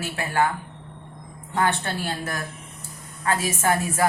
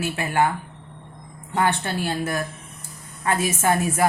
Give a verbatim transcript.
ની પહેલા મહારાષ્ટ્રની અંદર આદિલ શાહ નિઝામ